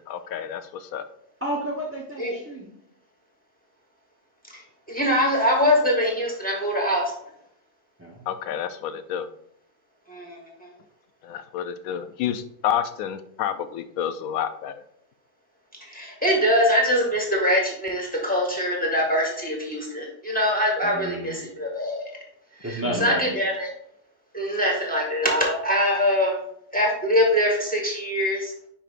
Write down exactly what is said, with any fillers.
Okay, that's what's up. I don't care what they think the street. You know, I, I was living in Houston. I moved to Austin. Yeah. Okay, that's what it do. Mm-hmm. That's what it do. Houston, Austin probably feels a lot better. It does. I just miss the ratchetness, the culture, the diversity of Houston. You know, I, I really miss it real bad. So I get down there. Nothing like that at all. I uh, I lived there for six years.